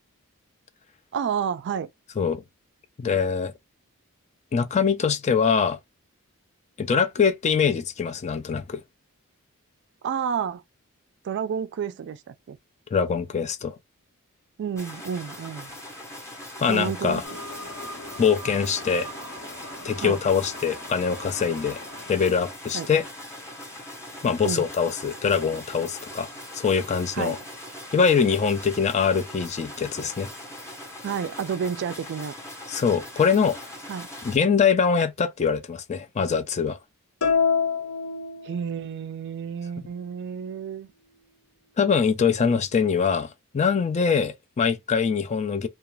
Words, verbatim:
ああ、はい。そう。で、中身としては、ドラクエってイメージつきます、なんとなく。ああ、ドラゴンクエストでしたっけ？ドラゴンクエスト。うん、うん、うん。まあなんか、なんとなく。冒険して、敵をはい。倒してお金を稼いで、レベルアップしはい。て、まあボスをうん。倒す、ドラゴンを倒すとか、そういう感じはい。の、いわゆる日本的な アールピージー ってやつですね。はい。アドベンチャー的な。そう。これのはい。現代版をやったって言われてますね。マザーツーは。へえ。多分糸井さんの視点には、なんで毎回日本のゲ